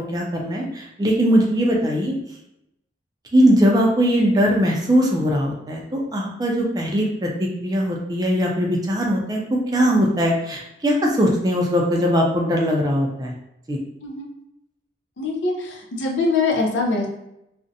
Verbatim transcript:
क्या करना है। लेकिन मुझे ये बताइए कि जब आपको ये डर महसूस हो रहा होता है, तो आपका जो पहली प्रतिक्रिया होती है या फिर विचार होता है, वो क्या होता है? क्या सोचते हैं उस वक़्त जब आपको डर लग रहा होता है? जी। हुँ, हुँ। देखिए, जब भी मैं ऐसा महसूस